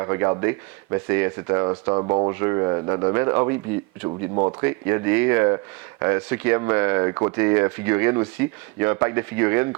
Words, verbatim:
regarder. Mais c'est, c'est, un, c'est un bon jeu euh, dans le domaine. Ah oui, puis j'ai oublié de montrer. Il y a des... Euh, euh, ceux qui aiment euh, côté figurines aussi, il y a un pack de figurines